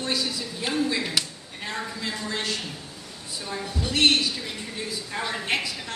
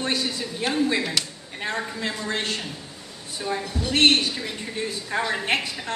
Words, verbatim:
voices of young women in our commemoration. So I'm pleased to introduce our next